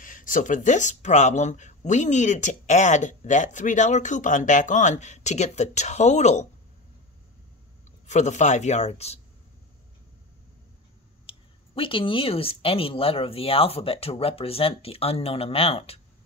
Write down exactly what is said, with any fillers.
So for this problem, we needed to add that three dollar coupon back on to get the total for the five yards. We can use any letter of the alphabet to represent the unknown amount.